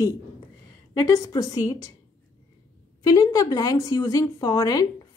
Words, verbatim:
P. Let us proceed. Fill in the blanks using for and